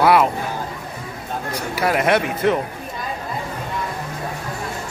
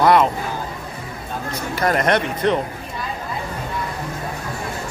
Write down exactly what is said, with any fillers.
Wow. Kind of heavy too.